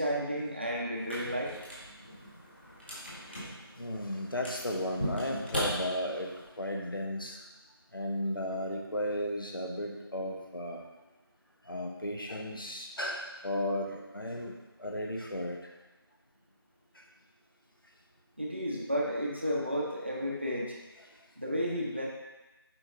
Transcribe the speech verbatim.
Chanting and real life. Hmm, that's the one. I've heard uh, it quite dense and uh, requires a bit of uh, uh, patience, or I'm ready for it. It is, but it's uh, worth every page. The way he blends